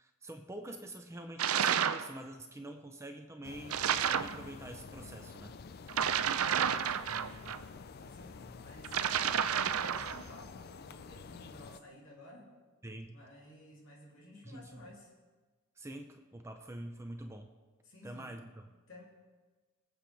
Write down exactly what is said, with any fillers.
São poucas pessoas que realmente conseguem isso, mas as que não conseguem também vão aproveitar esse processo, né? Sim. Sim, o papo foi, foi muito bom. Sim, Até sim. mais, então. Até.